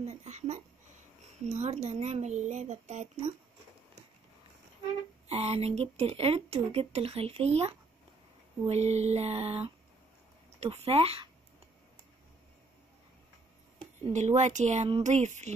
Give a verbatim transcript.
محمد احمد. النهارده هنعمل اللعبه بتاعتنا. انا جبت القرد وجبت الخلفيه والتفاح. دلوقتي هنضيف